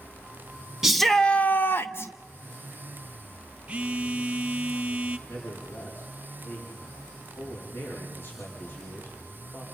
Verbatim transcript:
Shit! Nevertheless, they, or there, despite his years,